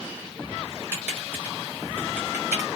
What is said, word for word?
(no speech)